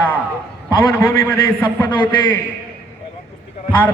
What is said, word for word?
पावनभूमीमध्ये संपन्न होते. फार